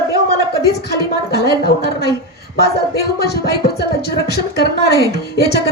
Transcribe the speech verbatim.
देव मला कधीच खाली मान घालायला लावणार नाही. माझा देव माझ्या बायकोचं रक्षण करणार आहे. याच्या